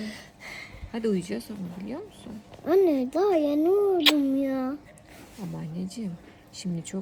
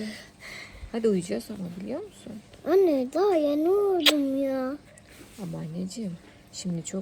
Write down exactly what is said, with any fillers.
Hadi uyuyacağız ama, biliyor musun? Anne daha yeni uyudum ya. Ama anneciğim şimdi çok